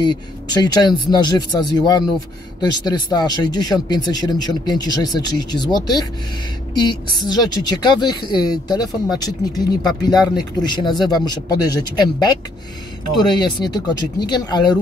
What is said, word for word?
Przeliczając na żywca z juanów to jest czterysta sześćdziesiąt, pięćset siedemdziesiąt pięć i sześćset trzydzieści złotych. I z rzeczy ciekawych, telefon ma czytnik linii papilarnych, który się nazywa, muszę podejrzeć, M B E C, który jest nie tylko czytnikiem, ale